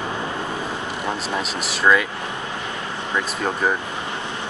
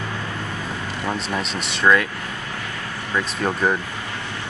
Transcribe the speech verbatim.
Runs nice and straight. Brakes feel good.